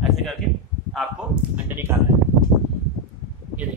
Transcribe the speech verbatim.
ऐसे करके आपको अंडर निकालना है। ये देखिए